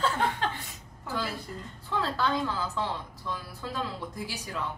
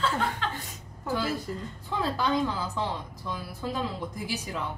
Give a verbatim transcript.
전 손에 땀이 많아서 전 손잡는 거 되게 싫어하고